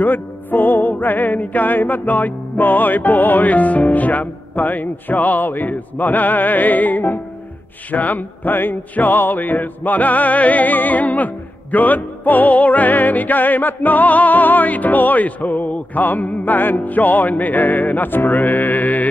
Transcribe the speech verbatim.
Good for any game at night, my boys. Champagne Charlie is my name. Champagne Charlie is my name. Good for any game at night, boys. Who'll come and join me in a spree?